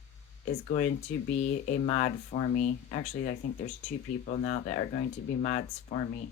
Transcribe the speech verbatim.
is going to be a mod for me. Actually, I think there's two people now that are going to be mods for me.